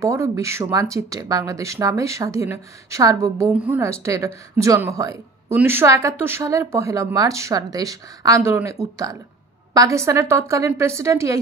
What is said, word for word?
পর বিশ্ব মানচিত্রে বাংলাদেশ নামে স্বাধীন সার্বভৌম রাষ্ট্রের জন্ম হয়। উনিশশো একাত্তর সালের পহেলা মার্চ সারা দেশ আন্দোলনে উত্তাল। পাকিস্তানের তৎকালীন প্রেসিডেন্ট